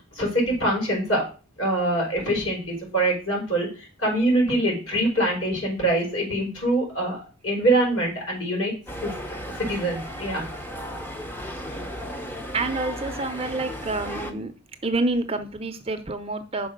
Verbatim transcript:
Society functions uh, uh, efficiently. So, for example, community-led tree plantation drives it improve uh, environment and unites cis- citizens. Yeah. And also somewhere like um, even in companies they promote uh,